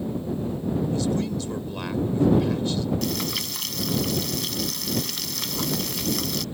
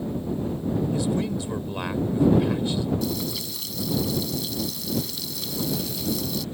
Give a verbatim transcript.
His wings were black with patches of